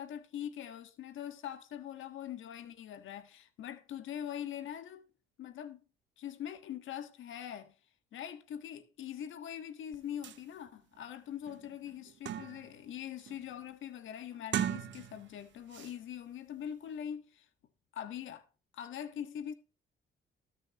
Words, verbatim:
तो ठीक है, उसने तो उस हिसाब से बोला वो एंजॉय नहीं कर रहा है। बट तुझे वही लेना है जो मतलब जिसमें इंटरेस्ट है, राइट? क्योंकि इजी तो कोई भी चीज नहीं होती ना। अगर तुम सोच रहे हो कि हिस्ट्री, ये हिस्ट्री ज्योग्राफी वगैरह ह्यूमैनिटीज के सब्जेक्ट वो इजी होंगे, तो बिल्कुल नहीं। अभी अगर किसी भी